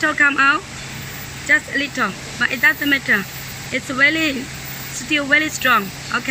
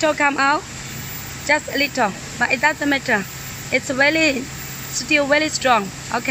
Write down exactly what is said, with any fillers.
little come out, just a little, but it doesn't matter. It's very, still very strong. Okay.